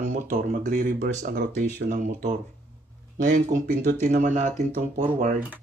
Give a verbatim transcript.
motor, magre-reverse ang rotation ng motor. Ngayon kung pindutin naman natin tong forward,